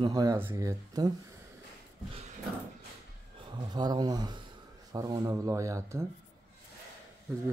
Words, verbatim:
Nihoyasiga yetdim. Farg'ona Farg'ona viloyati